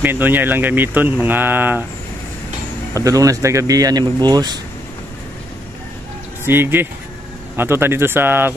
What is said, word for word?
Mento niya ilang gamiton, mga padulong na sa gabi yan yung magbuhos. Sige, matuta dito sa